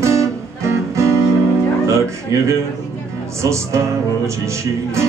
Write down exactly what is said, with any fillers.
Tak niewiele zostało ci sił.